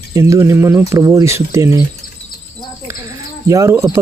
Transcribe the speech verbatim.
ಎಂದು ನಿಮ್ಮನ್ನು ಪ್ರಬೋಧಿಸುತ್ತೇನೆ. ಯಾರು ಅಪ